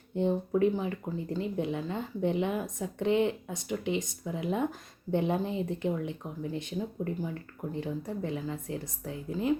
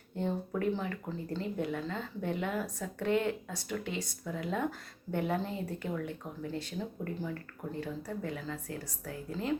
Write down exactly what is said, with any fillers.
ಪುಡಿ ಮಾಡ್ಕೊಂಡಿದ್ದೀನಿ ಬೆಲ್ಲನ. ಬೆಲ್ಲ ಸಕ್ಕರೆ ಅಷ್ಟು ಟೇಸ್ಟ್ ಬರಲ್ಲ, ಬೆಲ್ಲನೇ ಇದಕ್ಕೆ ಒಳ್ಳೆ ಕಾಂಬಿನೇಷನು. ಪುಡಿ ಮಾಡಿಟ್ಕೊಂಡಿರೋಂಥ ಬೆಲ್ಲನ ಸೇರಿಸ್ತಾ ಇದ್ದೀನಿ.